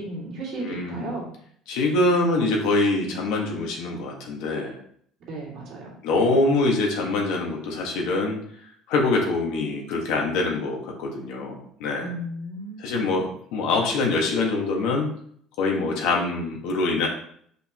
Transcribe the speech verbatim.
긴 휴식일까요? 지금은 이제 거의 잠만 주무시는 것 같은데 네 맞아요. 너무 이제 잠만 자는 것도 사실은 회복에 도움이 그렇게 안 되는 것 같거든요. 네. 음. 사실 뭐 뭐 아홉 시간 열 시간 정도면 거의 뭐 잠으로 인한